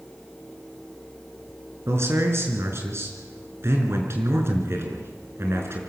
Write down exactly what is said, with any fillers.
Belisarius and Narses then went to northern Italy, and after